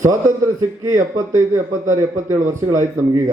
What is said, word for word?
ಸ್ವಾತಂತ್ರ್ಯ ಸಿಕ್ಕಿ ಎಪ್ಪತ್ತೈದು ಎಪ್ಪತ್ತಾರು ಎಪ್ಪತ್ತೇಳು ವರ್ಷಗಳಾಯ್ತು ನಮಗೀಗ.